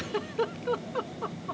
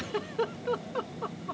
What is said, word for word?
(no speech)